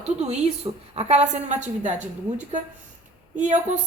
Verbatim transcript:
Tudo isso acaba sendo uma atividade lúdica e eu consigo